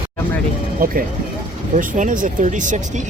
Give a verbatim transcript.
I'm ready. Okay. First one is a thirty sixty